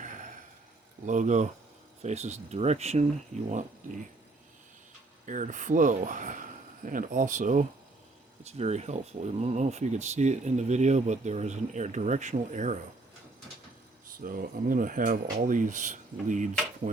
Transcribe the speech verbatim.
logo faces the direction you want the air to flow. And also, it's very helpful. I don't know if you could see it in the video, but there is an air directional arrow. So I'm going to have all these leads point